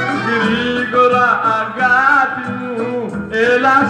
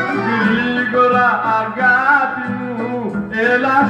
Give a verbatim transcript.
Grigora agatimu ela